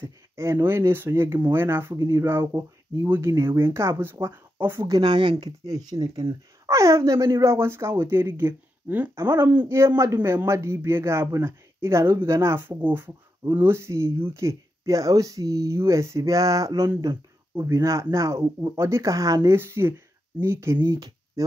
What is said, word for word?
e na onye na-esonye gị ma onye na-afụ gị n'iru akwụkwọ na iwe gị na-ewe nke a bụzikwa ọfụ gị n'anya nkịtị ya Chineke nna ọ ya na-eme n'iru akwụkwọ nsị ka m wetara gị amara m ihe mmadụ mee mmadụ ibie ga-abụ na ị gara obi ga na-afụ gị ụfụ na o si U K bịa o si U S bịa London obi na ọ dịka ha na-esie n'ike n'ike